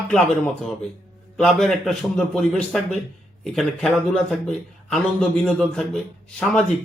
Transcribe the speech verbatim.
ক্লাবের মতো হবে। ক্লাবের একটা সুন্দর পরিবেশ থাকবে, এখানে খেলাধুলা থাকবে, আনন্দ বিনোদন থাকবে, সামাজিক